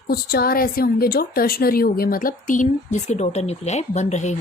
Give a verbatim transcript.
कुछ चार ऐसे होंगे जो टर्शनरी हो गए, मतलब तीन जिसके डॉटर न्यूक्लियाई बन रहे हों।